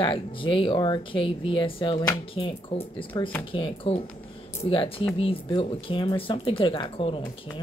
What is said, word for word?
got J R K V S L N, can't cope. This person can't cope. We got T Vs built with cameras. Something could have got caught on camera.